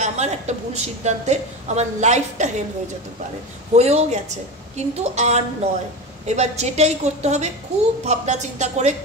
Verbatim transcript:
আমার একটা ভুল সিদ্ধান্তে আমার লাইফটা হেল হয়ে যেতে পারে, হয়েও গেছে, কিন্তু আর নয়। এবার যেটাই করতে হবে খুব ভাবনা চিন্তা করে